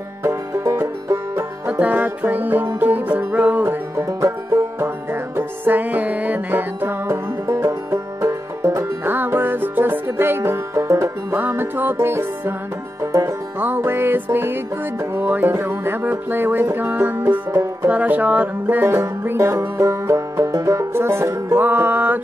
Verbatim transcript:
But that train keeps a-rolling on down to San Antone. When I was just a baby, my mama told me, son, always be a good boy and don't ever play with guns. But I shot a man in Reno just to watch